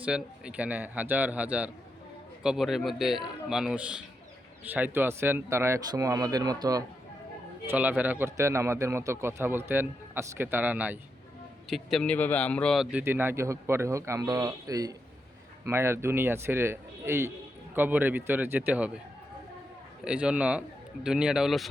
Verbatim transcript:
এখানে হাজার হাজার কবরের মধ্যে মানুষ সাহিত্য আছেন। তারা একসময় আমাদের মতো চলাফেরা করতেন, আমাদের মতো কথা বলতেন, আজকে তারা নাই। ঠিক তেমনিভাবে আমরা দুই দিন আগে হোক পরে হোক আমরা এই মায়ার দুনিয়া ছেড়ে এই কবরের ভিতরে যেতে হবে। এই জন্য দুনিয়াটা হলো